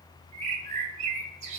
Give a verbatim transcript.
(no speech)